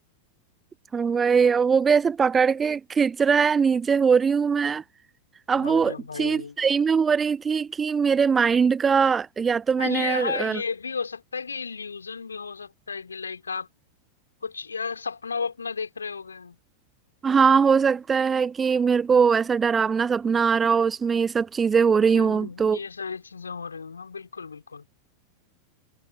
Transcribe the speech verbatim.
वही, और वो भी ऐसे पकड़ के खींच रहा है, नीचे हो रही हूँ मैं। अब वो चीज भाई सही में हो रही थी कि मेरे माइंड का, या तो मैंने ये हाँ, अ, ये भी हो सकता है कि इल्यूजन भी हो सकता है कि लाइक आप कुछ या सपना वपना देख रहे होगे। हाँ, हो सकता है कि मेरे को ऐसा डरावना सपना आ रहा हो, उसमें ये सब चीजें हो रही हो हम्म, तो। ये सारी चीजें हो रही होंगी, हाँ बिल्कुल बिल्कुल।